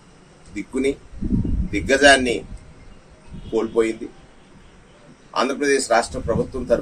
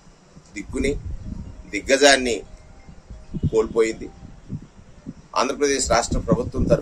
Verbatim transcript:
దిక్కుని దిగ్గజాన్ని కోల్పోయింది. ఆంధ్రప్రదేశ్ రాష్ట్ర ప్రభుత్వం తరఫున